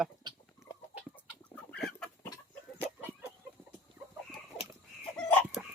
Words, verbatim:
(no speech)